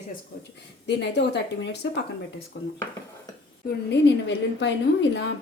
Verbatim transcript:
వేసేసుకోవచ్చు. దీన్ని అయితే ఒక థర్టీ మినిట్స్ పక్కన పెట్టేసుకుందాం. చూడండి, నేను వెల్లుల్లిపాయలు ఇలా